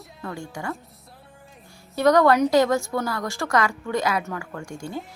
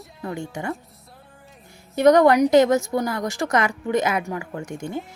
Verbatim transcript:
ನೋಡಿ ಈ ಥರ. ಇವಾಗ ಒನ್ ಟೇಬಲ್ ಸ್ಪೂನ್ ಆಗೋಷ್ಟು ಖಾರದ ಪುಡಿ ಆ್ಯಡ್ ಮಾಡ್ಕೊಳ್ತಿದ್ದೀನಿ.